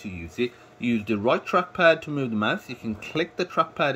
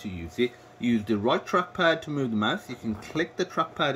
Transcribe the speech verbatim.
to use it. Use the right trackpad to move the mouse. You can click the trackpad